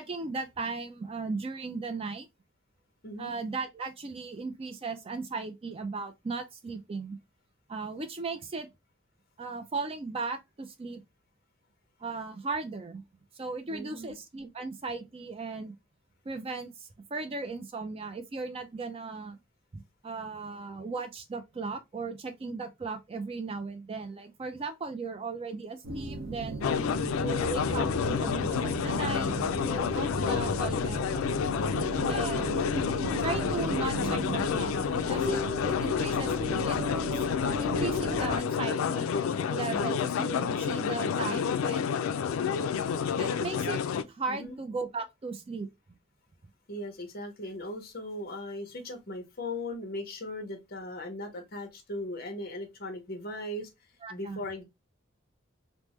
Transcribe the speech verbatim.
checking the time uh, during the night, Mm-hmm. uh, that actually increases anxiety about not sleeping, uh, which makes it uh, falling back to sleep uh, harder. So it Mm-hmm. reduces sleep anxiety and prevents further insomnia if you're not gonna uh, watch the clock or checking the clock every now and then. Like, for example, you're already asleep, then you will wake up in the middle of the night, you will go to the toilet, then try to not check the clock because it increases the increasing the anxiety level when you see the time, and it makes it hard to Mm-hmm. go back to sleep. Yes, exactly. And also, I switch off my phone, make sure that uh, I'm not attached to any electronic device Yeah. before I